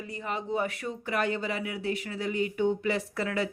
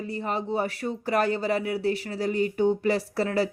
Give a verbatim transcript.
ಹಾಗೂ ಅಶೋಕ್ ರಾಯ್ ಅವರ ನಿರ್ದೇಶನದಲ್ಲಿ ಟೂ ಪ್ಲಸ್ ಕನ್ನಡ